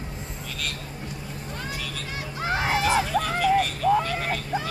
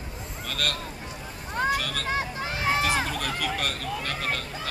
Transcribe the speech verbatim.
هذا